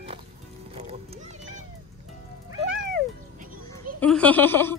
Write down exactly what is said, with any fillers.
Oh.